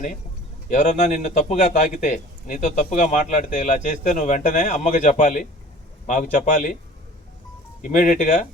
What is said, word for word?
ఎవరన్నా నిన్ను తప్పుగా తాకితే, నీతో తప్పుగా మాట్లాడితే, ఇలా చేస్తే నువ్వు వెంటనే అమ్మకి చెప్పాలి, మాకు చెప్పాలి. ఇమీడియట్గా